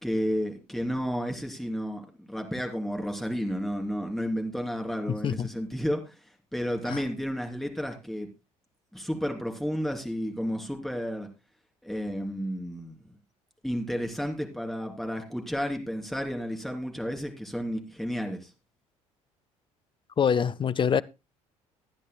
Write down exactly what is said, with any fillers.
que, que no, ese sí no, rapea como Rosarino, no, no, no inventó nada raro en ese sentido, pero también tiene unas letras que súper profundas y como súper eh, interesantes para, para escuchar y pensar y analizar muchas veces, que son geniales. Joya, muchas gracias.